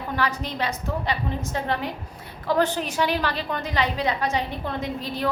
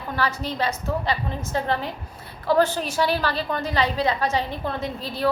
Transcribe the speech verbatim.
এখন নাচ নিয়েই ব্যস্ত এখন ইনস্টাগ্রামে। অবশ্যই ঈশানীর মাকে কোনো দিন লাইভে দেখা যায়নি, কোনো দিন ভিডিও